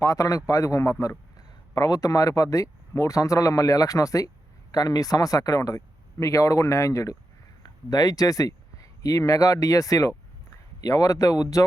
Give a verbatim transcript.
పాతాళానికి పాదుకోబోతున్నారు. ప్రభుత్వం మారిపోద్ది, మూడు సంవత్సరాల్లో మళ్ళీ ఎలక్షన్ వస్తాయి, కానీ మీ సమస్య అక్కడే ఉంటుంది. మీకు ఎవడు కూడా న్యాయం చేయడు. దయచేసి ఈ మెగా డిఎస్సిలో ఎవరితో ఉద్యోగం